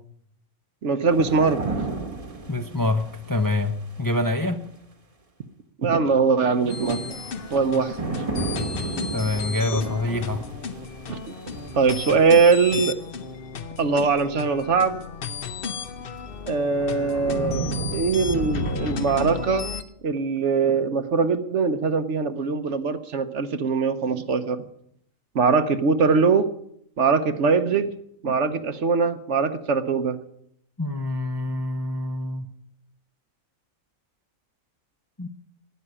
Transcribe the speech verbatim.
انا قلت لك بسمارك. بسمارك تمام. إجابة نهائية؟ يا عم هو يا عم بسمارك هو الواحد. تمام إجابة صحيحة. طيب سؤال الله اعلم سهل ولا صعب. آه... ايه المعركة المشهورة جدا اللي اتهزم فيها نابليون بونابرت سنة ألف وثمانمائة وخمستاشر؟ معركة ووترلو، معركة لايبزيج، معركة أثونا، معركة ساراتوجا. مم.